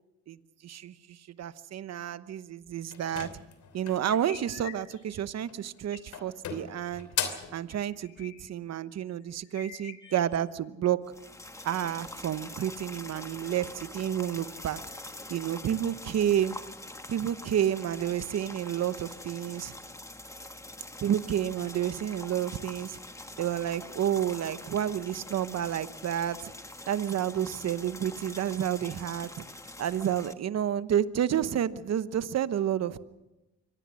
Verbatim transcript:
it, you should you should have seen her. This is this that you know. And when she saw that, okay, she was trying to stretch forth the hand and trying to greet him, and you know, the security guard had to block her from greeting him, and he left. He didn't even look back. You know, people came, people came, and they were saying a lot of things. People came and they were saying a lot of things. They were like, oh, like, why will he snub her like that? That is how those celebrities, that is how they had, that is how, they, you know, they, they just said, they just said a lot of